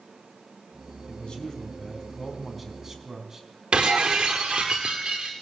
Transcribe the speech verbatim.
It was usually played at all matches at the scrums.